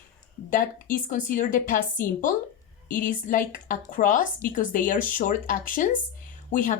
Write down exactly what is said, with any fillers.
That is considered the past simple. It is like a cross because they are short actions. We have